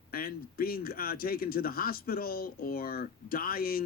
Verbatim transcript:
and being uh, taken to the hospital or dying.